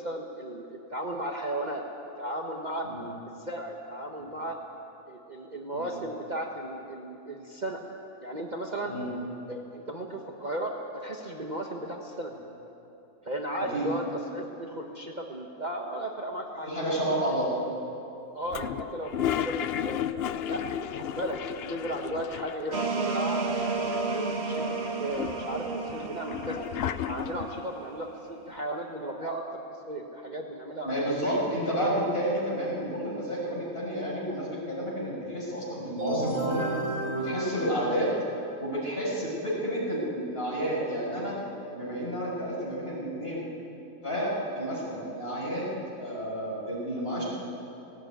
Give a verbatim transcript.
ال- التعامل مع الحيوانات، التعامل مع مم. الزرع، التعامل مع ال- ال- المواسم بتاعه ال- ال- السنه. يعني انت مثلا، مم. آه، انت ممكن في القاهره ما تحسش بالمواسم بتاعه السنه، فهنا عادي، اللي هو انت أكيد. الصيف بيدخل في الشتاء في البتاع ولا فارقه معاك في كل حاجه. حاجة شبه بعضها. اه يعني انت لو في الشتاء بتزرع، لا مش بالنسبه لك، انت بتزرع دلوقتي حاجه غير ما بتزرعها آه، في الشتاء. آه، مش عارف في الصيف بنعمل كذا، احنا عندنا انشطه بنعملها في الصيف، في حيوانات بنربيها اكتر في الصيف، في حاجات بنعملها ما هي اكتر في بالظبط، الشتاء. انت بقى بالتالي كمان من ضمن المزايا كمان التانيه، يعني بمناسبه كلامك انك بتحس اصلا بالمواسم عموما، وبتحس بالاعياد، وبتحس بفكره الاعياد. يعني انا بما ان انا انتقلت ما بين الاثنين، فمثلا الاعياد آه اللي معاش